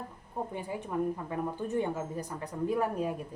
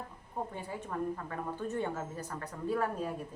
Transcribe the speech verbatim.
kok punya saya cuma sampai nomor tujuh yang nggak bisa sampai sembilan ya gitu